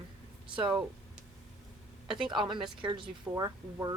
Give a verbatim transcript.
so I think all my miscarriages before were